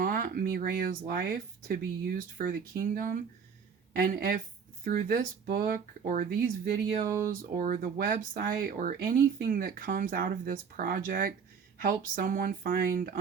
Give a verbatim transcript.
want Mireya's life to be used for the kingdom. And if through this book or these videos or the website or anything that comes out of this project helps someone find